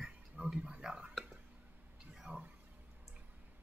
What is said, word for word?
ကျွန်တော်ဒီမှာရလာဒီဟာ